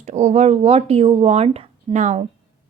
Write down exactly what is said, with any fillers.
over what you want now.